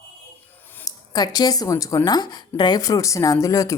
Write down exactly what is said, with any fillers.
cut చేసి ఉంచుకున్న dry ఫ్రూట్స్ని అందులోకి